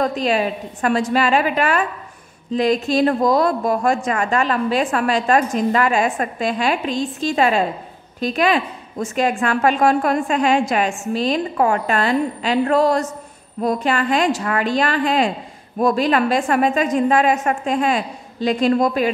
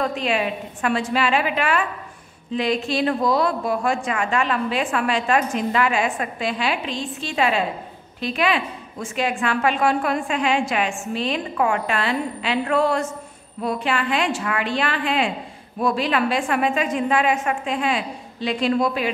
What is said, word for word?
होती है। समझ में आ रहा है बेटा? लेकिन वो बहुत ज़्यादा लंबे समय तक जिंदा रह सकते हैं ट्रीज की तरह। ठीक है, उसके एग्जाम्पल कौन कौन से हैं? जैस्मीन, कॉटन एंड रोज़। वो क्या हैं? झाड़ियाँ हैं। वो भी लंबे समय तक जिंदा रह सकते हैं, लेकिन वो पेड़